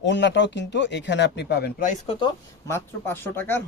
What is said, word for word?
ওড়নাটাও কিন্তু এখানে আপনি পাবেন। প্রাইস কত? মাত্র পাঁচশো টাকার